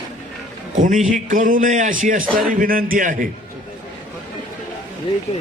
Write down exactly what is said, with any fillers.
कोणीही करू नये अशी असणारी विनंती आहे.